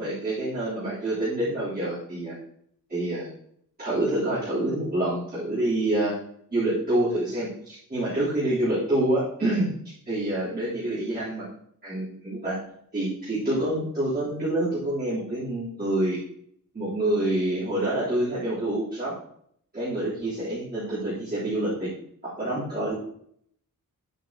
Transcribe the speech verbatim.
Về cái cái nơi mà bạn chưa tính đến bao giờ thì à, thì à, thử thử coi, thử một lần, thử đi à, du lịch tour thử xem. Nhưng mà trước khi đi du lịch tour á thì à, đến những cái địa danh mà hàng bạn, thì thì tôi có tôi có trước đó tôi có nghe một cái người một người hồi đó là tôi tham gia một cái buổi workshop, cái người đó chia sẻ, tên tình là chia sẻ về du lịch, thì họ có nói một câu